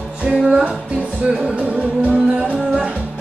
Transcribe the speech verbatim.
She looked into